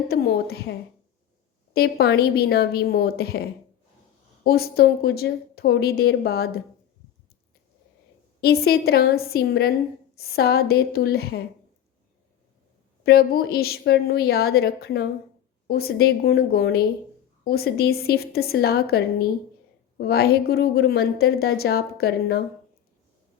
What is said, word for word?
ਅੰਤ ਮੌਤ ਹੈ ਤੇ ਪਾਣੀ ਬਿਨਾਂ ਵੀ ਮੌਤ ਹੈ। ਉਸ ਤੋਂ ਕੁਝ ਥੋੜੀ ਦੇਰ ਬਾਅਦ ਇਸੇ ਤਰ੍ਹਾਂ ਸਿਮਰਨ ਸਾਹ ਦੇ ਤੁਲ ਹੈ। ਪ੍ਰਭੂ ਈਸ਼ਵਰ ਨੂੰ ਯਾਦ ਰੱਖਣਾ, ਉਸ ਦੇ ਗੁਣ ਗਾਉਣੇ, ਉਸ ਦੀ ਸਿਫਤ ਸਲਾਹ ਕਰਨੀ, ਵਾਹਿਗੁਰੂ ਗੁਰਮੰਤਰ ਦਾ ਜਾਪ ਕਰਨਾ,